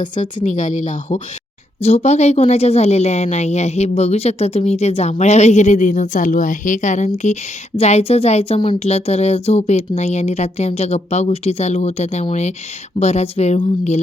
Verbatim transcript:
तसंच निघालेलं आहो. झोपा काही कोणाच्या झालेल्या नाही आहे. बघू शकता तुम्ही इथे जांभळ्या वगैरे देणं चालू आहे, कारण की जायचं जायचं म्हटलं तर झोप येत नाही आणि रात्री आमच्या गप्पा गोष्टी चालू होत्या, त्यामुळे बराच वेळ होऊन गेला.